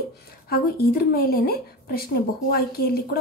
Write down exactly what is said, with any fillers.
ಹಾಗೂ ಇದ್ರ ಮೇಲೇನೆ ಪ್ರಶ್ನೆ ಬಹು ಆಯ್ಕೆಯಲ್ಲಿ ಕೂಡ